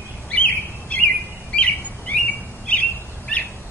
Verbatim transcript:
(no speech)